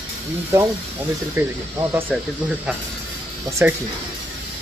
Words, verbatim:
Então, vamos ver se ele fez aqui. Não, tá certo, fez o resultado. Tá certinho.